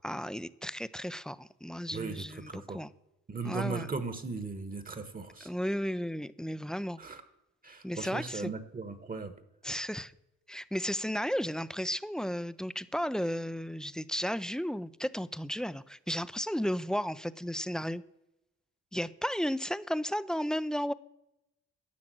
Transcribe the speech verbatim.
Ah, il est très, très fort. Moi, Oui, je il est très, j'aime très beaucoup, fort. hein. Même comme Ouais, ouais. Malcolm aussi, il est, il est très fort aussi. Oui, oui, oui, oui, mais vraiment. Mais c'est Franchement, vrai que c'est un c'est acteur incroyable. mais ce scénario, j'ai l'impression, euh, dont tu parles, euh, je l'ai déjà vu ou peut-être entendu alors. Mais j'ai l'impression de le voir, en fait, le scénario. Il n'y a pas une scène comme ça dans même dans